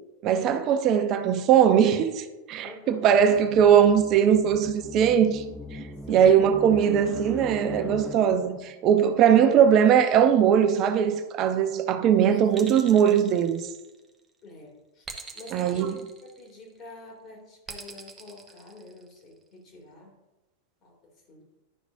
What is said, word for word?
Mas sabe quando você ainda tá com fome? Que parece que o que eu almocei não foi o suficiente? E aí uma comida assim, né, é gostosa. O, pra mim o problema é, é o molho, sabe? Eles às vezes apimentam muito os molhos deles. É. Mas tem Aí, gente que vai pedir pra, pra, pra colocar, né? Não sei, retirar, algo assim.